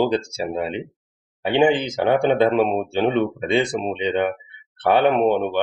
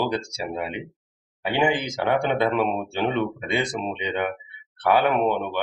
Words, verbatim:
పురోగతి చెందాలి. అయినా ఈ సనాతన ధర్మము జనులు ప్రదేశము లేదా కాలము అను